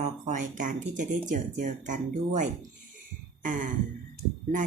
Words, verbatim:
รอคอยการที่จะได้เจอเจอกันด้วยอ่าน่า